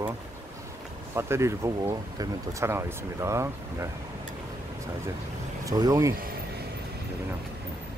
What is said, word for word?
배터리를 보고 되면 또 촬영하겠습니다. 네. 자, 이제 조용히 이제 그냥